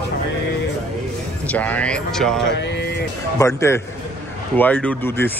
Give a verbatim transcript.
चाय चाय. Bante, why do you do this?